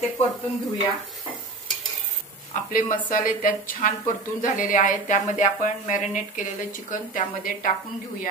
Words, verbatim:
ते परतून घेऊया। आपले मसाले त्यात छान परतून झालेले आहेत। त्यामध्ये आपण मॅरिनेट केलेलं चिकन त्यामध्ये टाकून घेऊया।